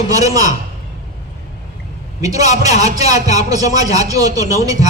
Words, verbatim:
ભરમાં મિત્રો આપણે હાચા હતા, આપણો સમાજ હાચો હતો, નવનીત